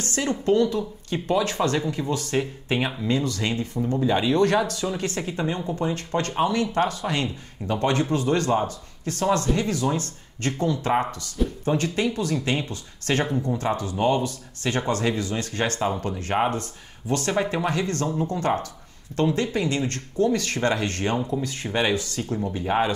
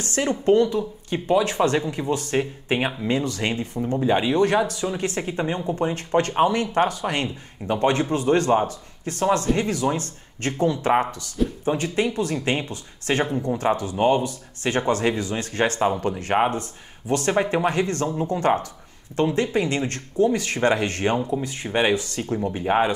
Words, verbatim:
Terceiro ponto que pode fazer com que você tenha menos renda em fundo imobiliário. E eu já adiciono que esse aqui também é um componente que pode aumentar a sua renda. Então pode ir para os dois lados, que são as revisões de contratos. Então, de tempos em tempos, seja com contratos novos, seja com as revisões que já estavam planejadas, você vai ter uma revisão no contrato. Então, dependendo de como estiver a região, como estiver aí o ciclo imobiliário,